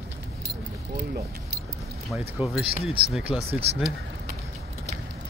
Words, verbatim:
Majtkowy śliczny, klasyczny.